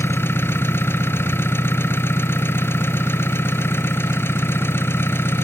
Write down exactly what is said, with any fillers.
(no speech)